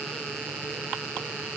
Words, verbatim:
(no speech)